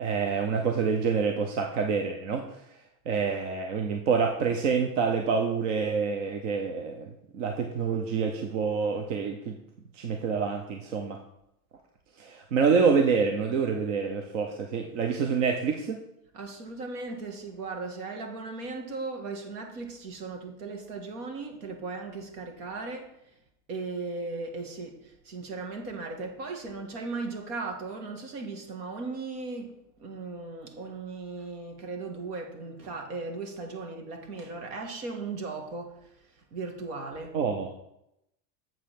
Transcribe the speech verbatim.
eh, una cosa del genere possa accadere, no? Eh, quindi un po' rappresenta le paure che la tecnologia ci può, che, che ci mette davanti, insomma. Me lo devo vedere, me lo devo rivedere per forza, sì. L'hai visto su Netflix? Assolutamente sì, guarda, se hai l'abbonamento vai su Netflix, ci sono tutte le stagioni, te le puoi anche scaricare e, e sì, sinceramente merita. E poi se non ci hai mai giocato, non so se hai visto, ma ogni, mm, ogni credo due, punta- eh, due stagioni di Black Mirror esce un gioco virtuale. Oh,